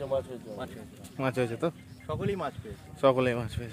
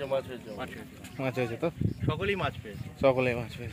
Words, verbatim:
মাছ হয়েছে মাছ হয়েছে তো সকলেই মাছ পেয়েছে সকলেই মাছ পেয়েছে